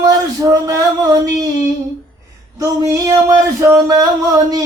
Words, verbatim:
আমার সোনামণি, তুমি আমার সোনামণি।